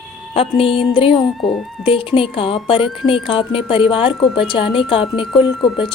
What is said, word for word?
अपनी इंद्रियों को देखने का, परखने का, अपने परिवार को बचाने का, अपने कुल को बचाने